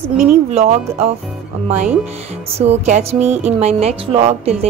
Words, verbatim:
mini vlog of mine. So catch me in my next vlog. Till then,